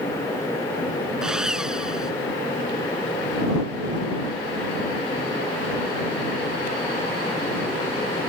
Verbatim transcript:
(no speech)